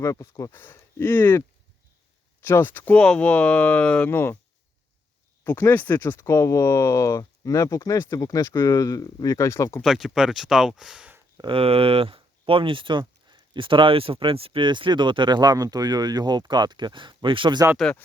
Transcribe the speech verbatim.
випуску. І частково, ну, по книжці, частково не по книжці, бо книжку, яка йшла в комплекті, перечитав е, повністю. І стараюся, в принципі, слідувати регламенту його обкатки. Бо якщо взяти